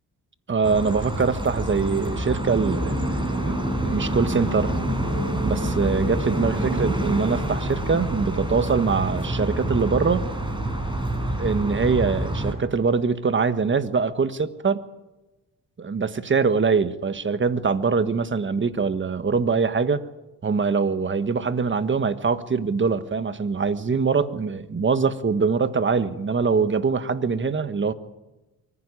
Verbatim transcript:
آه، انا بفكر افتح زي شركة ل- مش كول سنتر، بس آه، جت في دماغي فكرة ان انا افتح شركة بتتواصل مع الشركات اللي بره. ان هي الشركات اللي بره دي بتكون عايزة ناس بقى كول سنتر بس بسعر قليل. فالشركات بتاعت بره دي مثلا امريكا ولا اوروبا اي حاجة، هم لو هيجيبوا حد من عندهم هيدفعوا كتير بالدولار، فاهم؟ عشان عايزين مرت... موظف وبمرتب عالي. انما لو جابوه من حد من هنا اللي هو